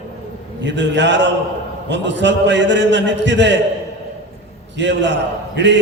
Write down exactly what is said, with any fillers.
ಇದು ಯಾರೋ ಒಂದು ಸ್ವಲ್ಪ ಇದರಿಂದ ನಿಂತಿದೆ, ಕೇವಲ ಇಡೀ